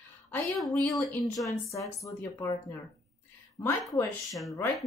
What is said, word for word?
Are you really enjoying sex with your partner? My question right